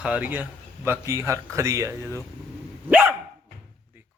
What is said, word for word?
ਖਾ ਰਹੀ ਆ, ਬਾਕੀ ਹਰਖ ਦੀ ਆ ਜਦੋਂ